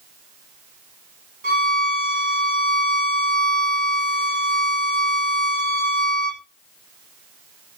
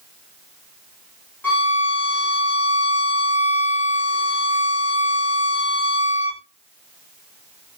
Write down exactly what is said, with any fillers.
(no speech)